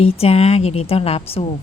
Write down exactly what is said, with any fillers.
ดีจ้ายินดีต้อนรับสู่